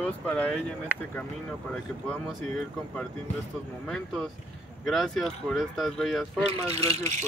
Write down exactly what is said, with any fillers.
Dios para ella en este camino, para que podamos seguir compartiendo estos momentos. Gracias por estas bellas formas, gracias por